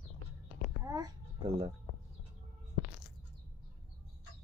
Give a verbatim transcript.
يلا